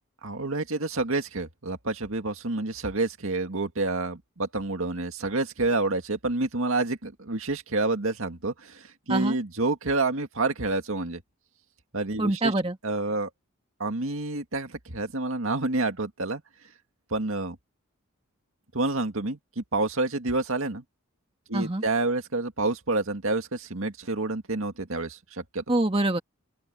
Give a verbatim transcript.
आवडायचे तर सगळेच खेळ. लपाछपीपासून म्हणजे सगळेच खेळ, गोट्या, पतंग उडवणे, सगळेच खेळ आवडायचे. पण मी तुम्हाला आज एक विशेष खेळाबद्दल सांगतो, हां, हां. की जो खेळ आम्ही फार खेळायचो म्हणजे आणि कोणता विशेष बरं? अ, आम्ही त्या आता खेळाचं मला नाव नाही आठवत त्याला. पण अ, तुम्हाला सांगतो मी, की पावसाळ्याचे दिवस आले ना, हां, की हां. त्यावेळेस काय व्हायचं पाऊस पडायचा आणि त्यावेळेस काय सिमेंटचे रोड आणि ते नव्हते त्यावेळेस शक्यतो. हो, बरोबर.